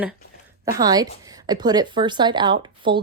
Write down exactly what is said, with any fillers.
the hide. I put it first side out, fold